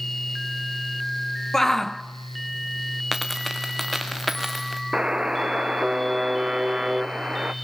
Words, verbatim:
Fuck!